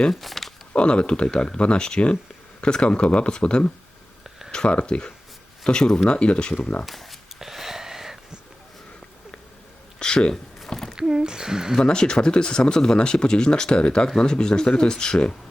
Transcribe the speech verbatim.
o nawet tutaj tak, dwanaście, kreska łamkowa pod spodem, czwartych. To się równa, ile to się równa? trzy. dwanaście czwartych to jest to samo co dwanaście podzielić na cztery, tak? dwanaście podzielić na cztery to jest trzy.